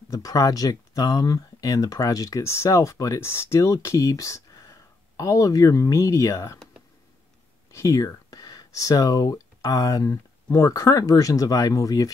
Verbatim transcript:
the project thumb and the project itself, but it still keeps all of your media here. So on more current versions of iMovie, if